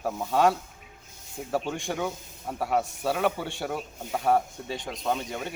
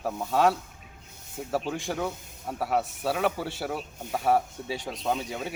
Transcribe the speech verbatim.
ಮಹಾನ್ ಸಿದ್ಧ ಪುರುಷರು, ಅಂತಹ ಸರಳ ಪುರುಷರು, ಅಂತಹ ಸಿದ್ದೇಶ್ವರ ಸ್ವಾಮೀಜಿಯವರಿಗೆ